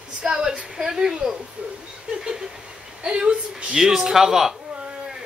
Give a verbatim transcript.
This guy wears penny loafers. And he was Use cover.